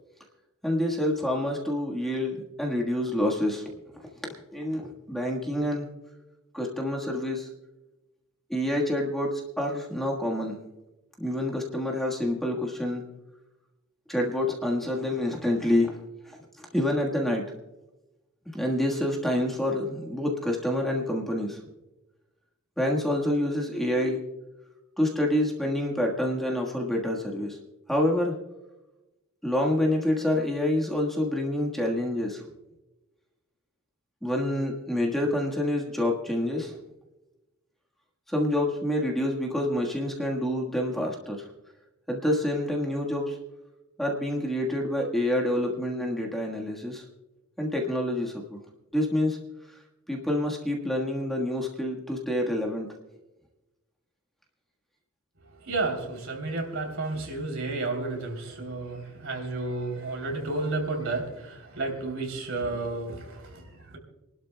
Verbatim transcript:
and this help farmers to yield and reduce losses. In banking and customer service, A I chatbots are now common. Even customer have simple question, chatbots answer them instantly, even at the night. And this saves times for both customer and companies. Banks also uses A I to study spending patterns and offer better service. However, long benefits are A I is also bringing challenges. One major concern is job changes. Some jobs may reduce because machines can do them faster. At the same time, new jobs are being created by A I development and data analysis and technology support. This means people must keep learning the new skill to stay relevant. Yeah, social media platforms use A I algorithms. So, as you already told about that, like to which uh,